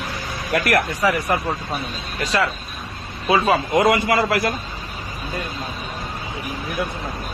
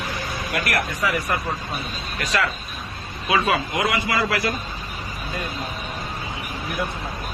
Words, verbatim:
గట్టిగా SR SR poultry form SR poultry form ఎవరు వంచుకున్నారు పైసలు?